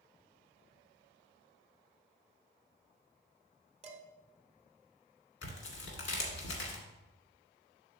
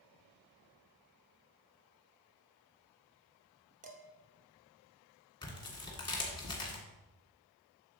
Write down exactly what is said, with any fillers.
(no speech)